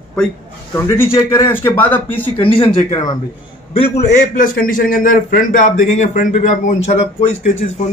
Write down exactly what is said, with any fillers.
भाई quantity check करें, उसके बाद आप पीस की कंडीशन चेक करें। वहाँ पे बिल्कुल ए प्लस कंडीशन के अंदर फ्रंट पे आप देखेंगे, फ्रंट पे भी आपको इंशाल्लाह कोई स्क्रैचेस फोन